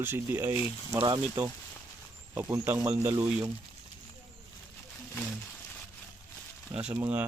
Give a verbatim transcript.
C D ay marami to papuntang Mandaluyong. Ayan. Nasa mga